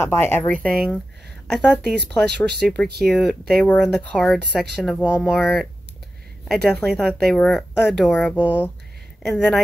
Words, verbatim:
buy everything. I thought these plush were super cute. They were in the card section of Walmart. I definitely thought they were adorable. And then I